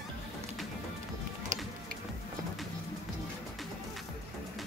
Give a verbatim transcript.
(no speech)